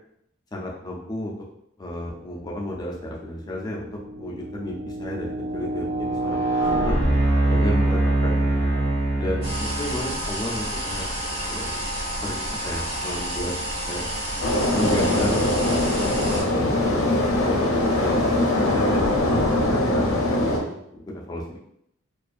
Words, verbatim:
sangat mampu untuk, eee, mengumpulkan modal secara finansial saya untuk mewujudkan mimpi saya dari kecil itu ya, menjadi seorang profesional dengan menggunakan dan itu memang Allah memberikan apa ya, membuat saya menggambar bukan evaluasi